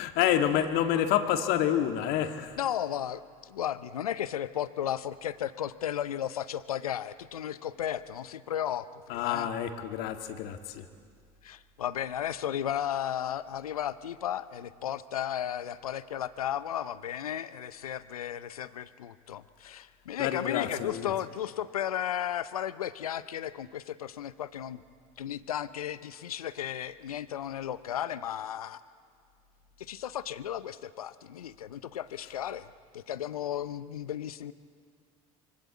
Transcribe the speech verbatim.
Eh, non me, non me ne fa passare una, eh. No, ma guardi, non è che se le porto la forchetta e il coltello glielo faccio pagare, è tutto nel coperto, non si preoccupi, eh. Ah, ecco, grazie, grazie. Va bene, adesso arriva la, arriva la tipa e le porta, eh, le apparecchia alla tavola, va bene, e le serve, le serve il tutto. Mi La dica, mi dica, ringrazio, la giusto, ringrazio. giusto per eh, fare due chiacchiere con queste persone qua che non, che ogni tanto che è difficile che mi entrano nel locale, ma che ci sta facendo da queste parti? Mi dica, è venuto qui a pescare perché abbiamo un, un bellissimo